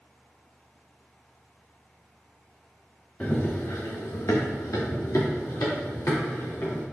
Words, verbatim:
(no speech)